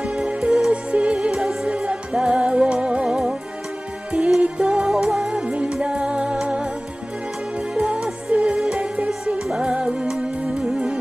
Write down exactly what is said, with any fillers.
主の姿を人は皆忘れてしまう。